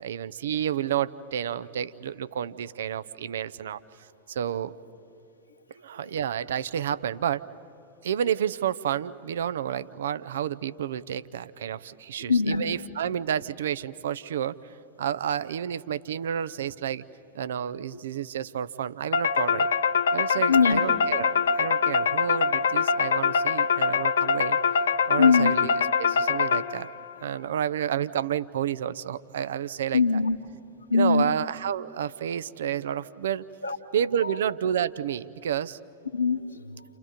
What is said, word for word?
Even C E O will not, you know, take look, look on these kind of emails and all. So uh, yeah, it actually happened. But even if it's for fun, we don't know like what how the people will take that kind of issues. Even if I'm in that situation, for sure, I, I, even if my team leader says like, uh, no, is this is just for fun, I will not tolerate. I will say I don't Yeah. care. I don't care. Whoever did this, I want to see and I want to complain, or else I will leave this place or something like that. And or I will I will complain police also. I, I will say like that. You know, uh, I have uh, faced a lot of, but people will not do that to me because